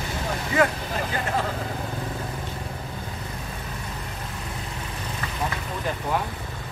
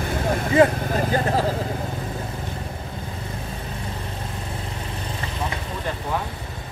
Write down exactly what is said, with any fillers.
Hier, hier da. Mach mal der Tor.